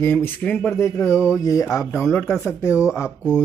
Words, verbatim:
Game screen पर देख रहे हो ये आप डाउनलोड कर सकते हो। आपको